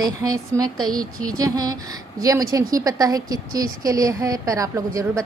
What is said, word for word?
हैं। इसमें कई चीज़ें हैं, ये मुझे नहीं पता है किस चीज़ के लिए है, पर आप लोग ज़रूर बताएं।